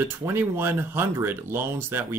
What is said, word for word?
The twenty-one hundred loans that we